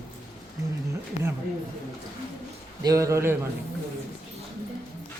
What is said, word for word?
ದೇವರ ಒಳ್ಳೆಯದು ಮಾಡಿ.